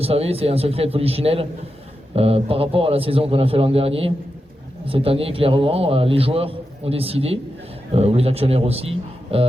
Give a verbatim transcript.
Vous savez, c'est un secret de Polichinelle. Euh, par rapport à la saison qu'on a fait l'an dernier, cette année, clairement, euh, les joueurs ont décidé, euh, ou les actionnaires aussi, euh,